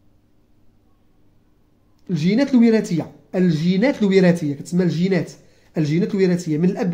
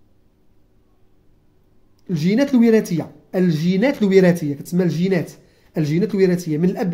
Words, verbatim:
الجينات الوراثيه الجينات الوراثيه كتسمى الجينات الجينات الوراثيه من الاب